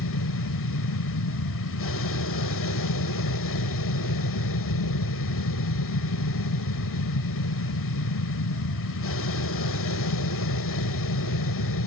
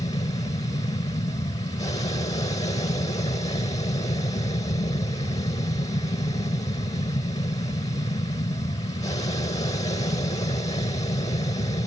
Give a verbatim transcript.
(no speech)